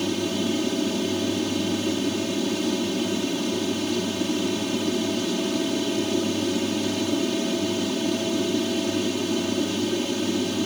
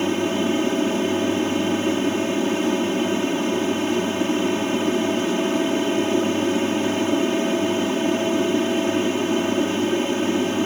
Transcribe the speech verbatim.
(no speech)